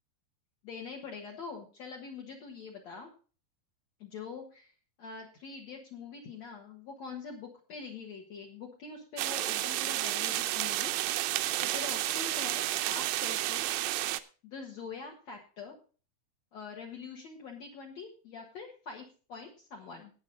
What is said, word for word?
देना ही पड़ेगा तो। चल अभी मुझे तू ये बता, जो थ्री इडियट्स मूवी थी ना, वो कौन से बुक पे लिखी गई थी? एक बुक थी उस पे, वो एकदम पूरा मूवी। तो तेरे ऑप्शंस है, fast question, the Zoya factor, revolution twenty twenty, या फिर फाइव पॉइंट समवन।